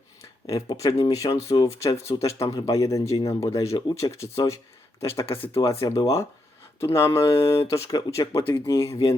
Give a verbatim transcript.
W poprzednim miesiącu, w czerwcu, też tam chyba jeden dzień nam bodajże uciekł czy coś. Też taka sytuacja była. Tu nam troszkę uciekło tych dni więcej.